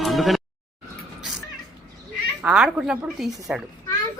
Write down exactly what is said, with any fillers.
ఆడుకున్నప్పుడు తీసేశాడు.